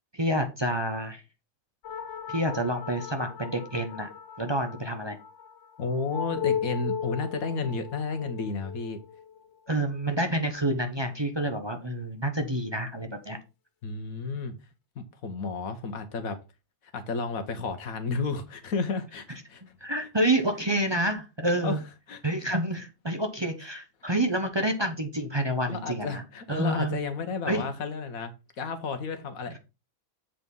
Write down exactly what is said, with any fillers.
พี่อาจจะพี่อาจจะลองไปสมัครเป็นเด็กเอ็นน่ะแล้วดอนจะไปทำอะไรโอ้เด็กเอ็นโอ้น่าจะได้เงินเยอะน่าจะได้เงินดีนะพี่เออมันได้ภายในคืนนั้นไงพี่ก็เลยแบบว่าเออน่าจะดีนะอะไรแบบเนี้ยอืมผมหมอผมอาจจะแบบอาจจะลองแบบไปขอทานดู เฮ้ยโอเคนะเออเออเฮ้ยครั้งเฮ้ยโอเคเฮ้ยแล้วมันก็ได้ตังค์จริงๆภายในวันเราอาจจะจริงๆอะนะเออเราอาจจะยังไม่ได้แบบเฮ้ยว่าเขาเรียกอะไรนะกล้าพอที่จะทำอะไร